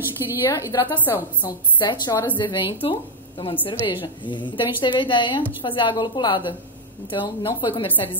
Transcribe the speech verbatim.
A gente queria hidratação. São sete horas de evento tomando cerveja. Uhum. Então a gente teve a ideia de fazer água lupulada. Então não foi comercializado.